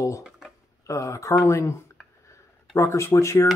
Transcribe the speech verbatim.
uh, Carling rocker switch here.